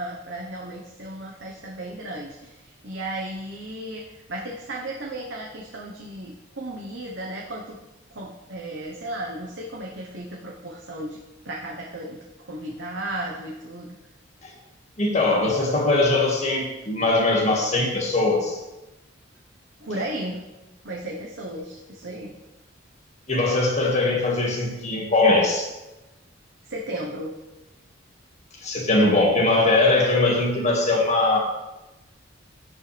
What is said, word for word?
para realmente ser uma festa bem grande. E aí, mas tem que saber também aquela questão de comida, né? Quanto, é, sei lá, não sei como é que é feita a proporção para cada convidado e tudo. Então, vocês estão planejando assim, mais ou menos umas cem pessoas? Por aí, umas cem pessoas, isso aí. E vocês pretendem fazer isso em qual mês? Setembro. Setembro, bom. Primavera, eu imagino que vai ser uma...